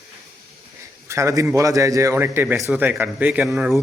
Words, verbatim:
সারাদিন বলা যায় যে অনেকটাই ব্যস্ততায় কাটবে, কেননা